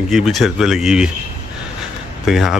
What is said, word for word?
की भी छत पे लगी हुई, तो यहाँ